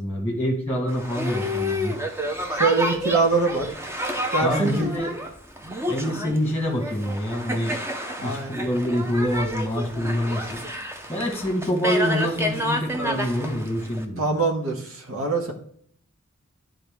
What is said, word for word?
Ya bir ev kiralarına falan da bakıyorum. Şöyle bir kiralara bak. Dersin şimdi en senin işe de bakayım ben ya. Hani iş kurulabilir, kurulamazsın, maaş kurulamazsın. Ben hepsini bir toparlayayım. Tamamdır. Ara sen.